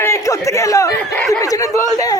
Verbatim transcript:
করতে গেল তুই পেছনে বল দে